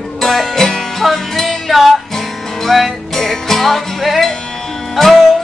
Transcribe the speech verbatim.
When it's coming up, when it's coming, oh.